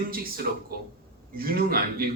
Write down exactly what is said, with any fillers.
흠직스럽고 유능한